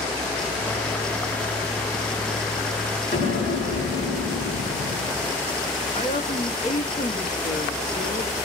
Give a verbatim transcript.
eighteen